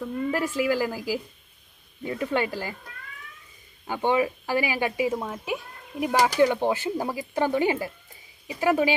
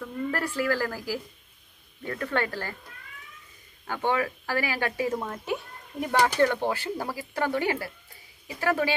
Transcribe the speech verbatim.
സുന്ദരി sleeve അല്ലേ നോക്കി, beautiful ആയിട്ടല്ലേ. അപ്പോൾ അതിനെ ഞാൻ കട്ട് ചെയ്ത് മാറ്റി. ഇനി ബാക്കിയുള്ള പോർഷൻ നമുക്ക് ഇത്ര തുണിയുണ്ട്, ഇത്ര തുണി